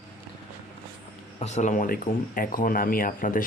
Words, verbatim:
আসসালামু আলাইকুম। এখন আমি আপনাদের